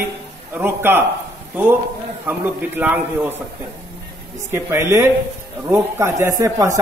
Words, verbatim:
रोका तो हम लोग विकलांग भी हो सकते हैं। इसके पहले रोग का जैसे पहचान